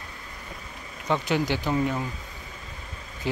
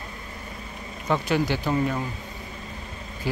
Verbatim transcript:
박 전 대통령